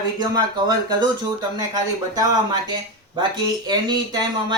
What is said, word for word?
વિડીયોમાં કવર કરું છું તમને ખાલી બતાવવા માટે, બાકી એની ટાઈમ અમારે